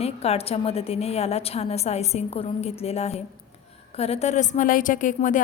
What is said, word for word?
कार्डच्या मदतीने याला छान असं आयसिंग करून घेतलेलं आहे. खरं तर रसमलाईच्या केकमध्ये